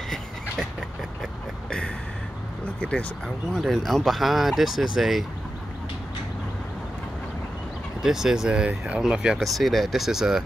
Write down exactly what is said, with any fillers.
Look at this. I wonder, I'm behind. This is a, this is a, I don't know if y'all can see that. This is a